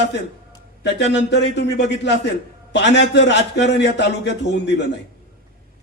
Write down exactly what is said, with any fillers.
असेल, त्याच्यानंतरही तुम्ही बघितलं असेल पाण्याचं राजकारण या तालुक्यात होऊन दिलं नाही.